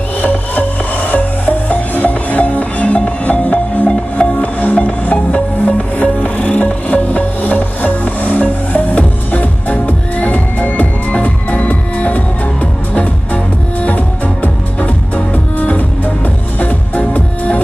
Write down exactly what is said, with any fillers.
(no speech)